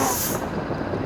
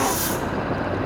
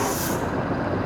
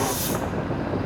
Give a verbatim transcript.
(no speech)